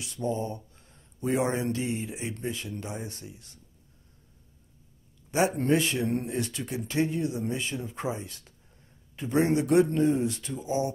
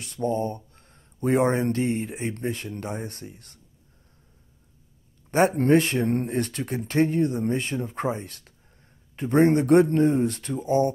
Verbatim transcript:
small, we are indeed a mission diocese. That mission is to continue the mission of Christ, to bring the good news to all